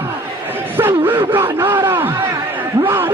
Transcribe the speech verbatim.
सल्लू का नारा